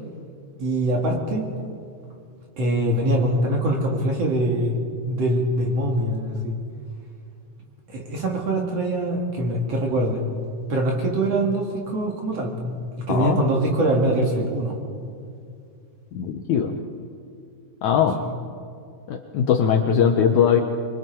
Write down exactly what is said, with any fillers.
Y aparte, eh, venía con, también con el camuflaje de, de, de momia, así. E- Esas mejoras traía que, me, que recuerde. Pero no es que tuvieran dos discos como tal, po. El que venía con dos discos era el Metal Gear Solid uno. Brígido. Ah, Sí. eh, entonces más impresionante todavía.